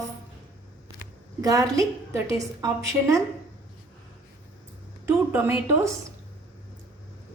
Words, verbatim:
garlic, that is optional, two tomatoes,